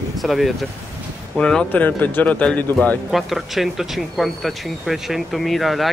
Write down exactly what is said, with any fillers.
Se la vede. Una notte nel peggiore hotel di Dubai. quattrocentocinquantacinquecentomila like.